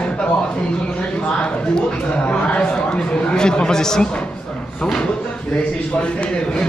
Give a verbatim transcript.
Feito pra fazer cinco. Então,